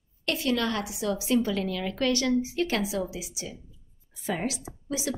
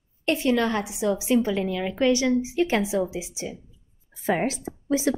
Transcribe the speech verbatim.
If you know how to solve simple linear equations, you can solve this too. First, we suppose